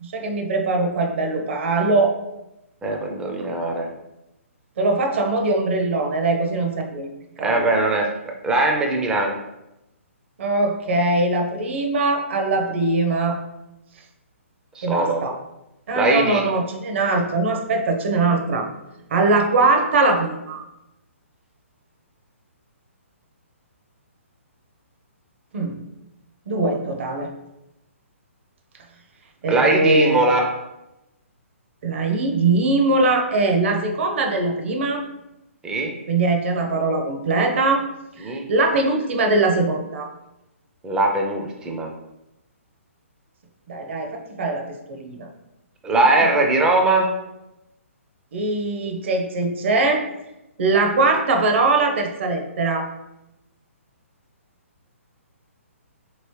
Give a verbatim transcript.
Sai che mi preparo qua il bello palo. Eh, per indovinare. Te lo faccio a mo' di ombrellone, dai, così non sa niente. Eh, vabbè, non è... La M di Milano. Ok, la prima alla prima. Che basta. Ah, no, I no, no, ce n'è un'altra. No, aspetta, ce n'è un'altra. Alla quarta la prima. Mm. Due in totale. La I di Imola. La I di Imola è la seconda della prima. Sì. Quindi è già una parola completa. Sì. La penultima della seconda. La penultima. Dai, dai, fatti fare la testolina. La R di Roma. I, c'è, c'è, c'è. La quarta parola, terza lettera.